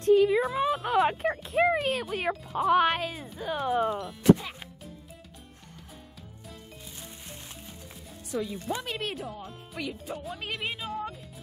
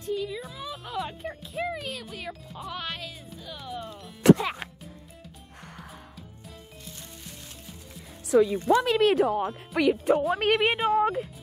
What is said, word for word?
Steve, you're not. Uh, carry it with your paws. Uh. So you want me to be a dog, but you don't want me to be a dog?